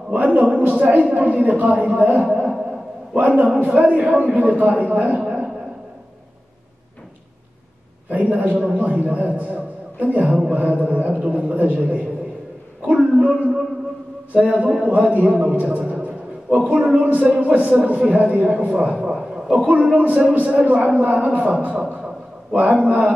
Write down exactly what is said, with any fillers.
وأنه مستعد للقاء الله وأنه فرح بلقاء الله، فإن أجل الله لآت، لن يهرب هذا العبد من أجله. كل سيذوق هذه الموتة، وكل سيوسد في هذه الحفرة، وكل سيسأل عما أنفق وعما